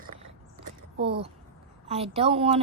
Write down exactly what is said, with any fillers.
Well, I don't want